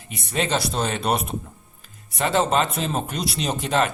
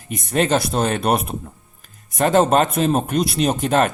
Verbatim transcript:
i svega što je dostupno. Sada ubacujemo ključni okidač,